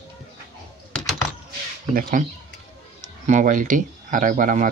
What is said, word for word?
দেখুন মোবাইলটি আর একবার আমরা